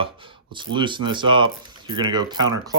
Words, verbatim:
Let's loosen this up. You're gonna go counterclockwise.